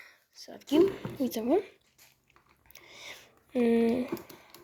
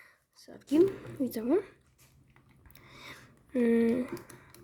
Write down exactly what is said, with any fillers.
Sakin, widzę. Hmm.